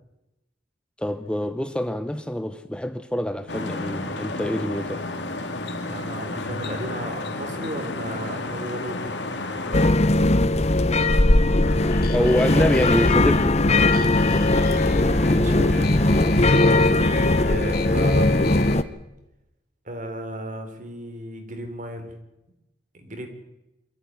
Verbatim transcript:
طب بص، انا عن نفسي انا بف- بحب اتفرج على الافلام القديمه. انت ايه دنيتك؟ يعني الأفلام القديمة مصري ولا أجنبي؟ او اجنبي يعني مش هتفرق. ماشي. في آه في جرين مايل. جرين